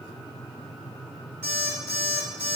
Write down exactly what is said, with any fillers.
(no speech)